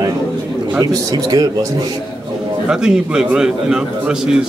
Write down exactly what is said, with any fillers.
He was, he was good, wasn't he? I think he played great, you know. Rest his